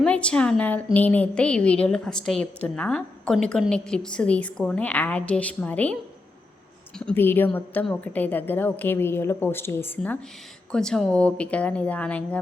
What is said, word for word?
my channel నేనైతే ఈ వీడియోలో ఫస్ట్ చెప్తున్నా కొన్ని కొన్ని క్లిప్స్ తీసుకొని యాడ్ చేసి మరి వీడియో మొత్తం ఒకటే దగ్గర ఒకే వీడియోలో పోస్ట్ చేసిన కొంచెం ఓపికగా నిదానంగా